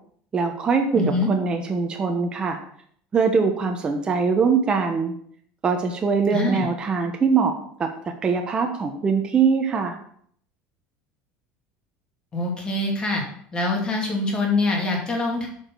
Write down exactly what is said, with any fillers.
แล้วค่อยคุยอือฮึกับคนในชุมชนค่ะเพื่อดูความสนใจร่วมกันก็จะช่วยเลือกแนวอาทางที่เหมาะกับศักยภาพของพื้นที่ค่ะ โอเคค่ะแล้วถ้าชุมชนเนี่ยอยากจะลอง